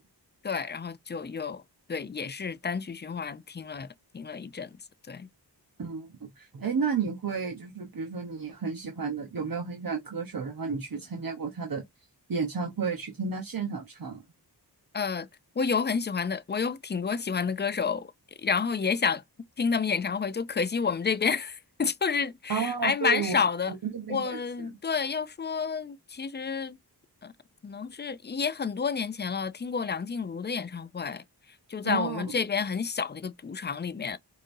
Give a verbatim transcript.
对，然后就又对，也是单曲循环听了听了一阵子，对。嗯，哎，那你会就是比如说你很喜欢的，有没有很喜欢的歌手，然后你去参加过他的演唱会，去听他现场唱？呃，我有很喜欢的，我有挺多喜欢的歌手，然后也想听他们演唱会，就可惜我们这边就是哦，对，还蛮我少的。我们这边我也是。对要说，其实，呃，可能是也很多年前了，听过梁静茹的演唱会，就在我们哦，这边很小的一个赌场里面。